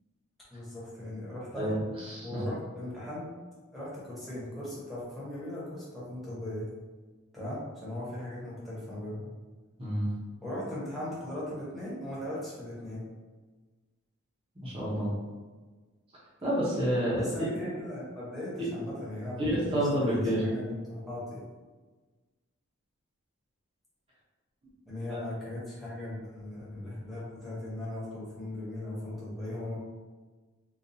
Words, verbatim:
بالظبط، يعني رحت طيب. وامتحنت. رحت كورسين، كورس بتاع فنون جميلة وكورس بتاع فنون تطبيقية. تمام، عشان هو في حاجات مختلفة ما بينهم. مم. ورحت امتحنت قدرات الاتنين وما اتقبلتش في الاتنين. ما شاء الله. لا بس بس انا كده كده ما اتضايقتش عامة، يعني انا ما دي لسه اتضايقتش، افضل ما كانتش بكتير. حاجة من طموحاتي. يعني هي ما كانتش حاجة من ال- الأهداف بتاعتي إن أنا أدخل فنون جميلة أو فنون تطبيقية.